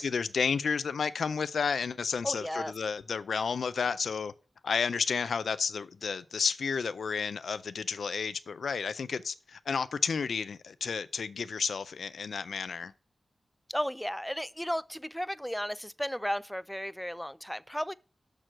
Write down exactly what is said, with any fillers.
obviously, there's dangers that might come with that in a sense Oh, of sort of yes. the the realm of that, so I understand how that's the the the sphere that we're in of the digital age, but right, I think it's an opportunity to to give yourself in in that manner. Oh, yeah, and it you know, to be perfectly honest, it's been around for a very, very long time, probably